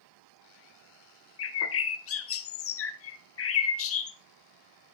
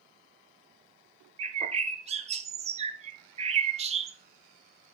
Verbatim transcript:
(no speech)